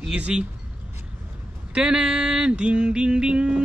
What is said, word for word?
Easy. Ding, ding, ding.